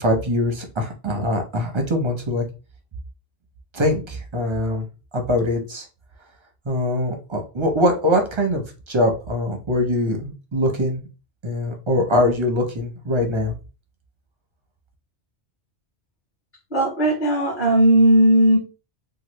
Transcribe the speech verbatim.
five years, I, I, I don't want to like think um, about it. Uh, what, what what kind of job uh, were you looking uh, or are you looking right now? Well, right now, um,